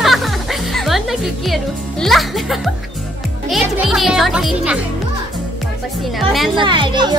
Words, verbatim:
भन्न के केहरु ल एक मिनेट नट इन पसिना मेहनत